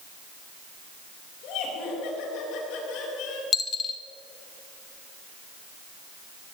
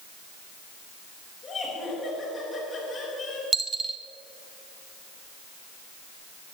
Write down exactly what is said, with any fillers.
(no speech)